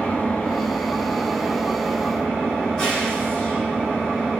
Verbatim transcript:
(no speech)